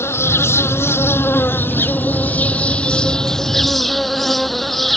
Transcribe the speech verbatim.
(no speech)